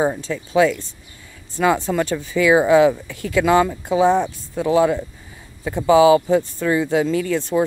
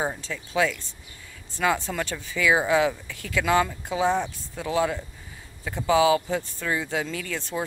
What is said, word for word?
and take place. It's not so much of a fear of economic collapse that a lot of the cabal puts through the media sources.